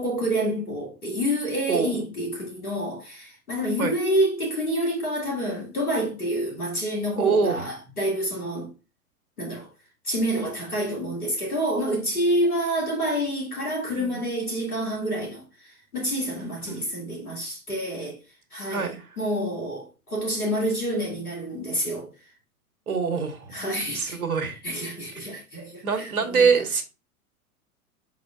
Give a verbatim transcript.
国連邦で ユーエーイー っていう国の、まあ、でも ユーエーイー って国よりかは多分ドバイっていう街の方がだいぶそのなんだろう知名度が高いと思うんですけど、まあ、うちはドバイから車でいちじかんはんぐらいの、まあ、小さな町に住んでいまして、はいはい、もう今年で丸じゅうねんになるんですよ。おお、はい、すごい。いやいやいやいやいやな、なんで